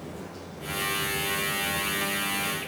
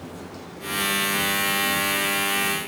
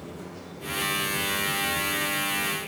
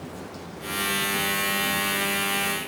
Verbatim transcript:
(no speech)